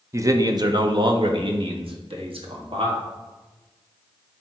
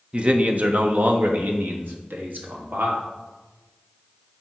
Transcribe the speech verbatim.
These Indians are no longer the Indians of days gone by.